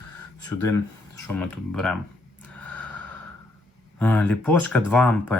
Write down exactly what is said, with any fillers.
Сюди, що ми тут беремо? Ліпошка два ампери.